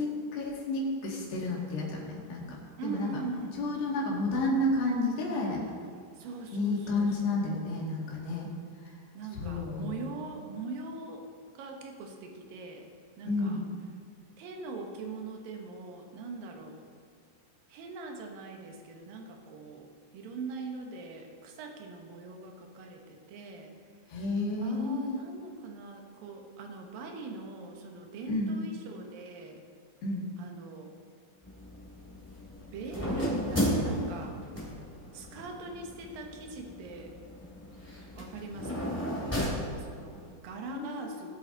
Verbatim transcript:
いっかエスニックしてるのってやつよね。なんかでもなんかちょうどなんかモダンな感じでいい感じなんだよね。なんかね、なんか模様模様が結構素敵で、なんか、うん、手の置物でもなんだろう、ヘナじゃないですけど、なんかこういろんな色で草木の模様が描かれてて、へー、あのなんのかな、こうあのバリのその伝統衣装で、うん、あのベールみたいな、なんかスカートにしてた生地ってわかりますか？